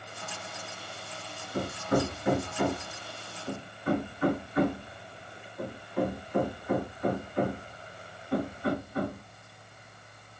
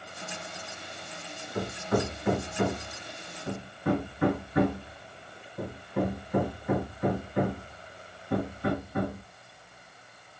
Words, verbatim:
(no speech)